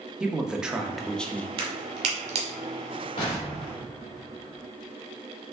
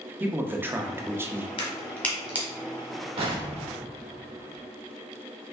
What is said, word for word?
People of the tribe to which the